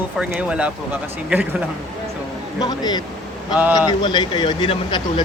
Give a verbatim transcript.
So far ngayon wala po, kakasinggal ko lang. So, bakit? Bakit uh, nag-iwalay kayo? Hindi naman katulad